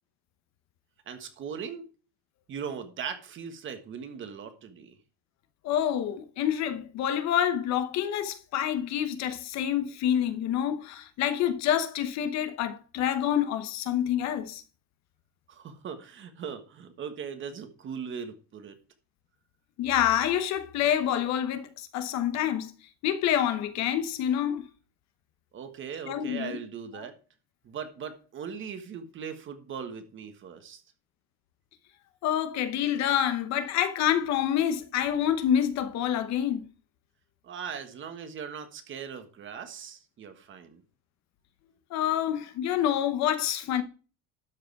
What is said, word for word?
And scoring, you know, that feels like winning the lottery. Oh, in re- volleyball, blocking a spike gives that same feeling, you know, like you just defeated a dragon or something else. Okay, that's a cool way to put it. Yeah, you should play volleyball with us sometimes. We play on weekends, you know. Okay, Tell okay, I me. will do that. But but only if you play football with me first. Okay, deal done. But I can't promise I won't miss the ball again. Ah, as long as you're not scared of grass, you're fine. Oh, you know what's fun?